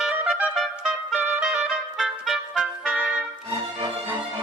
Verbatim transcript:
(no speech)